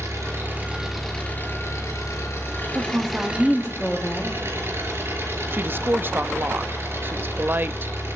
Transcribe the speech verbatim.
Of course, I need to go there. She disgorged that lot. She was polite.